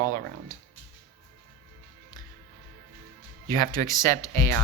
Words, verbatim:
all around. You have to accept A I.